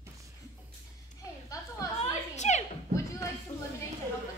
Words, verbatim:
Hey, that's a lot of sneezing. Would you like some lemonade to help with